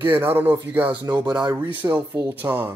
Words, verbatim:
Again, I don't know if you guys know, but I resell full time.